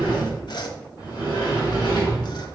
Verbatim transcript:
(no speech)